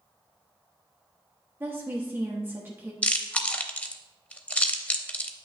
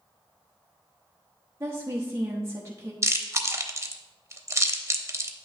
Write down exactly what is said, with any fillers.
Thus we see in such a case